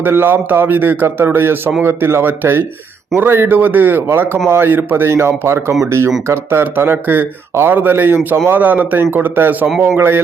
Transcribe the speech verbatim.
போதெல்லாம் தாவீது கர்த்தருடைய சமூகத்தில் அவற்றை முறையிடுவது வழக்கமாயிருப்பதை நாம் பார்க்க முடியும். கர்த்தர் தனக்கு ஆறுதலையும் சமாதானத்தையும் கொடுத்த சம்பவங்களை